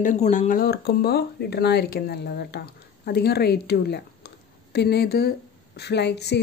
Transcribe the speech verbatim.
ഇതിൻ്റെ ഗുണങ്ങൾ ഓർക്കുമ്പോൾ ഇടണമായിരിക്കും നല്ലത് കേട്ടോ. അധികം റേറ്റും ഇല്ല. പിന്നെ ഇത് ഫ്ലാക്സ്